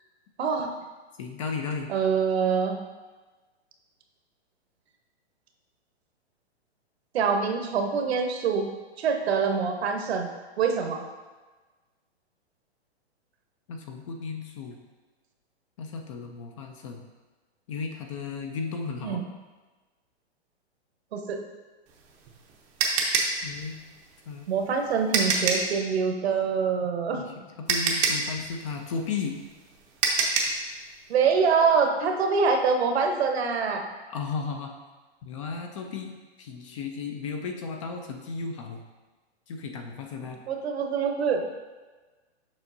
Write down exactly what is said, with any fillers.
Oh, Sì, Dali, Dali.呃，小明从不念书，却得了模范生，为什么？他从不念书，但是他得了模范生，因为他的运动很好，嗯，不是，因为他模范生挺学兼优的。他不念书，但是他作弊。没有，他作弊还得模范生啊！哦，没有啊，作弊品学兼没有被抓到，成绩又好，就可以当模范生啊。不是不是不是，